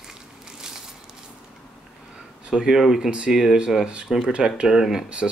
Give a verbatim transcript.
So here we can see there's a screen protector and it says